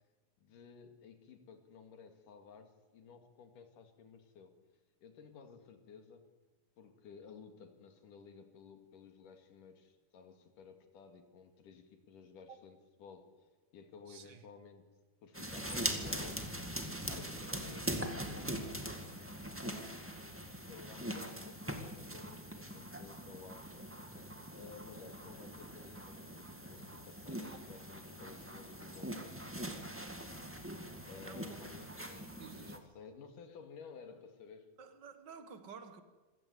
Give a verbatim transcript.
de a equipa que não merece salvar-se e não recompensar quem mereceu. Eu tenho quase a certeza, porque a luta na segunda liga pelo- pelos lugares cimeiros estava super apertada e com três equipas a jogar excelente futebol e acabou Sim. eventualmente por ficar só uma não sei, não sei a tua opinião, era para saber. Não, não, concordo.